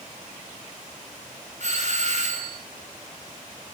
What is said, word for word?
(no speech)